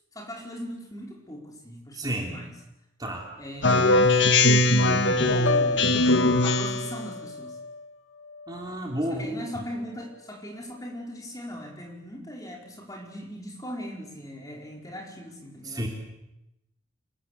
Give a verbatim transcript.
Só que eu acho dois minutos muito pouco, assim. Tipo, sim. Mais. Tá. É... Ah, xixi, mais atual. A profissão das pessoas. Ah, boa. Só que aí não é só pergunta, só que aí não é só pergunta de si, não. É pergunta e aí a pessoa pode ir discorrendo, assim. É, é interativo, assim, também. Sim.